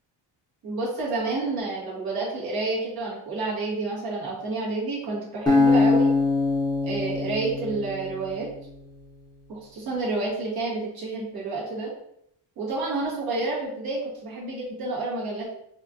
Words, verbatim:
بُص زمان لمّا بدأت القراية كده وأنا في أولى إعدادي مثلًا أو تانية إعدادي، كنت باحب أوي آآ قراية الروايات، وخصوصًا الروايات اللي كانت بتتشهر في الوقت ده، وطبعًا وأنا صغيرة في ابتدائي كنت باحب جدًا أقرا مجلات